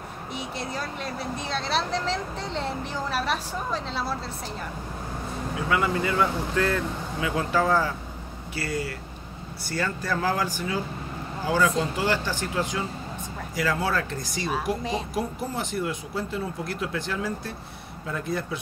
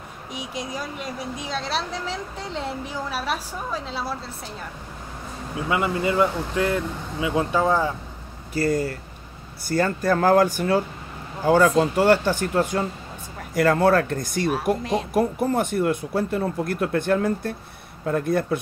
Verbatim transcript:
y que Dios les bendiga grandemente. Les envío un abrazo en el amor del Señor. Mi hermana Minerva, usted me contaba que si antes amaba al Señor, ahora sí, con toda esta situación, el amor ha crecido. ¿Cómo, cómo, ¿Cómo ha sido eso? Cuéntenos un poquito, especialmente para aquellas personas